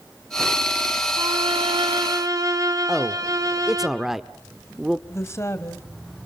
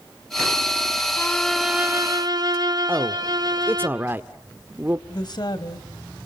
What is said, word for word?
Oh, it's all right. We'll... The Sabbath.